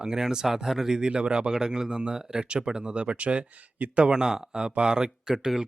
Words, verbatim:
അങ്ങനെയാണ് സാധാരണ രീതിയിൽ അവർ അപകടങ്ങളിൽ നിന്ന് രക്ഷപ്പെടുന്നത്. പക്ഷേ ഇത്തവണ പാറക്കെട്ടുകൾ